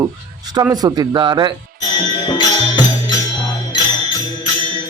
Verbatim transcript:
ಶ್ರಮಿಸುತ್ತಿದ್ದಾರೆ.